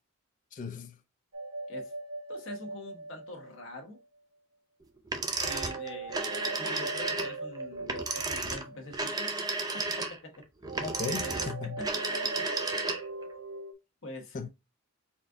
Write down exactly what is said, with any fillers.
Uf. Es, pues, es un juego un tanto raro. Y de un videojuego, pero es un, es un, es un P C shooter. Ok. Pues